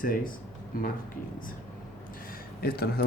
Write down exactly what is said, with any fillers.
seis más quince. Esto nos da